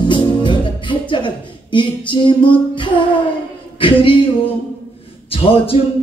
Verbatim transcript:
여기다 탈자가 잊지 못할 그리움 젖은